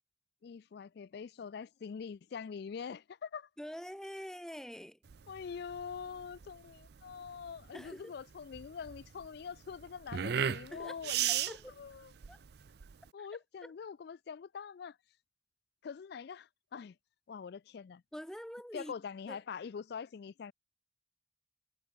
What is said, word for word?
衣服还可以被收在行李箱里面。对，哎呦，聪明哦！哎，这是我聪明让你聪明要出这个难的题目。我讲这我根本想不到嘛。可是哪一个？哎，哇，我的天哪！我在问你，不要跟我讲你还把衣服收在行李箱。